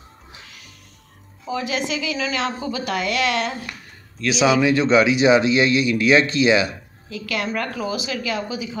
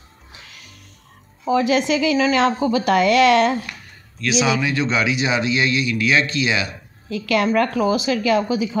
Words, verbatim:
और जैसे कि इन्होंने आपको बताया है, ये, ये सामने जो गाड़ी जा रही है ये इंडिया की है। एक कैमरा क्लोज करके आपको दिखा